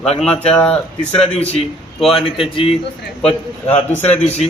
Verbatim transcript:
लग्नाच्या तिसऱ्या दिवशी तो आणि त्याची पत दुसऱ्या दिवशी